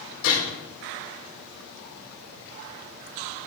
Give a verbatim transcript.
(no speech)